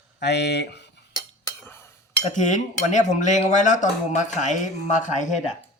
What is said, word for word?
ไอกระถินวันนี้ผมเลงเอาไว้แล้วตอนผมมาขายมาขายเห็ดอ่ะ